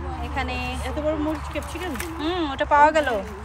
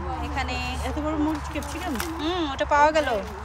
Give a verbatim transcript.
এখানে এত বড় মরিচ ক্যাপসিকাম হুম ওটা পাওয়া গেল।